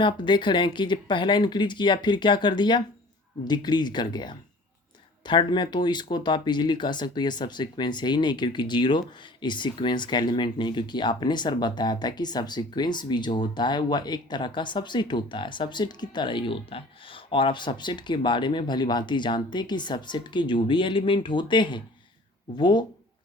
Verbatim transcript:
आप देख रहे हैं कि जब पहला इंक्रीज किया फिर क्या कर दिया, डिक्रीज कर गया। थर्ड में तो इसको तो आप इजीली कह सकते हो ये सब सीक्वेंस है ही नहीं, क्योंकि जीरो इस सीक्वेंस का एलिमेंट नहीं, क्योंकि आपने सर बताया था कि सब सीक्वेंस भी जो होता है वह एक तरह का सबसेट होता है, सबसेट की तरह ही होता है। और आप सबसेट के बारे में भली भांति जानते हैं कि सबसेट के जो भी एलिमेंट होते हैं वो